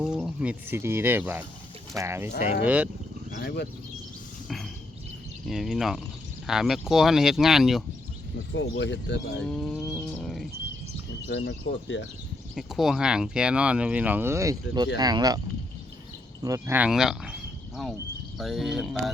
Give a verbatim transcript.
มิดซีดีได้บาทป่าไปใส่เบิร์ดหายเบิร์ดนี่พี่น้องถามแม่โก้ท่านเฮ็ดงานอยู่แม่โก้บ่เฮ็ดแต่ไปใส่แม่โก้เสียแม่โก้ห่างแท้นอนเลยพี่น้องเอ้ยรถห่างแล้วรถห่างแล้วเอ้าไปเฮ็ดปลา